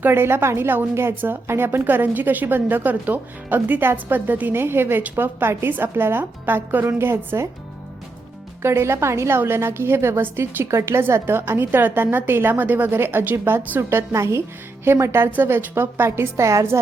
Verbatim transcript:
कढईला पाणी लावून घ्यायचं आणि आपण करंजी कशी बंद करतो अगदी त्याच पद्धतीने हे वेज पफ पॅटीस आपल्याला पॅक करून घ्यायचंय। कढईला पाणी लावलं ना की हे व्यवस्थित चिकटलं जातं आणि तळताना तेलामध्ये वगैरे अजिबात सुटत नाही। हे मटारचं वेज पफ पॅटीस तयार झालं।